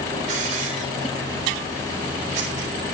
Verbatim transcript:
(no speech)